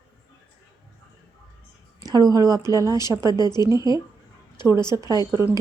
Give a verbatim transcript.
हळूहळू आपल्याला अशा पद्धतीने हे थोडंसं फ्राय करून घ्या.